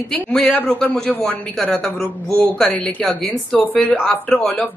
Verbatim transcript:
Think मेरा broker मुझे warn भी कर रहा था वो, वो करेले के अगेंस्ट। तो फिर आफ्टर ऑल ऑफ